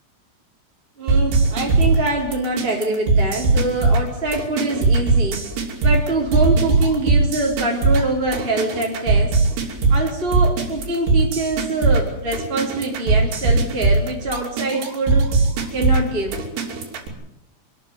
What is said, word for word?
Mm, I think I do not agree with that. The outside food is easy, but to home cooking gives uh, control over health and taste. Also, cooking teaches uh, responsibility and self care, which outside food cannot give.